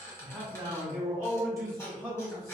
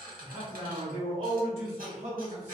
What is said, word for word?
half an hour, they were all reduced to huddles